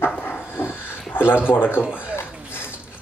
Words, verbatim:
எல்லாருக்கும் வணக்கம்.